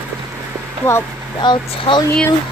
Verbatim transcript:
Well, I'll tell you